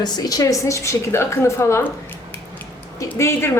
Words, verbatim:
İçerisine hiçbir şekilde akını falan değdirmeden